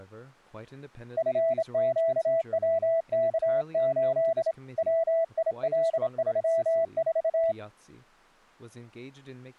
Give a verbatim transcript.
however, quite independently of these arrangements in Germany, and entirely unknown to this committee, a quiet astronomer in Sicily, Piazzi, was engaged in making